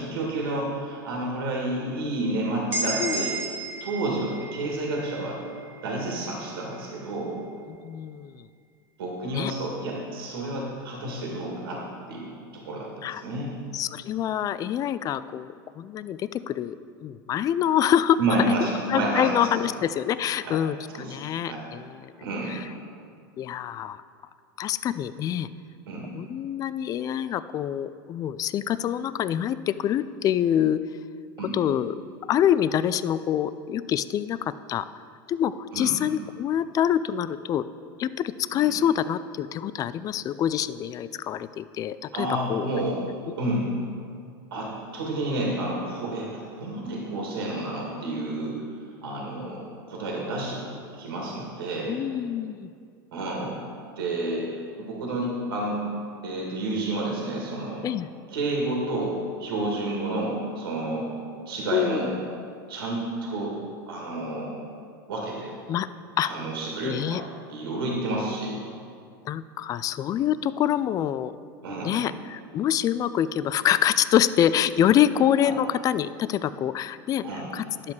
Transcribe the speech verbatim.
先ほど、あの、これはいいい意味で間違って当時のね、経済学者は大絶賛してたんですけどうーん。僕に言わえ？すと、いや、それは果たしてどうかなっていうところだったんですね。それは エーアイ がこう、こんなに出てくる、うん、前の前の前の話か段階の前の話です。話ですよね。はい、うん、きっとそうです。はね。い。ええ。うん。いや、確かにね、こうん。んなに エーアイ がこう、もう生活の中に入ってくるっていううん。ことを、ある意味誰しもこう予期していなかった。でもうん。実際にこうやってあるとなると、やっぱり使えそうだなっていう手応えあります？ご自身で エーアイ 使われていて、例えばああ、こうもう、うん。圧倒的にね、あの、こえ、ここまで高性能なのっていう、あの、答えを出してきますのうで、ーん。うん。で、僕のにあの、えっと、友人はですね、その、ええ。敬語と標準語のその違いも、ちゃんと、あの、分けてま反応してくあ、れるとか、ね。色々言ってますし。なんかそういうところも、うん。ね、もしうまくいけば付加価値として、より高齢の方に、例えばこう、ね、うん。かつて